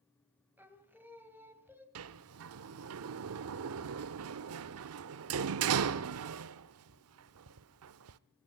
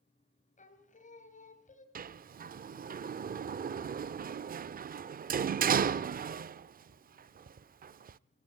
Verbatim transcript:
(no speech)